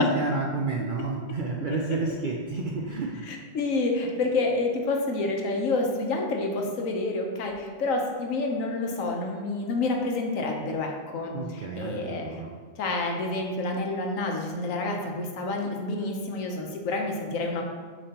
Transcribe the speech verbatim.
Era come no, per essere schietti. Sì, perché, ehm, ti posso dire, cioè io sugli altri li posso vedere, okay, però su di me non lo so, non mi non mi rappresenterebbero, ecco. Okay, anche Ehm, loro. cioè ad esempio l'anello al naso, ci sono delle ragazze a cui sta bani benissimo, io son sicura che mi sentirei una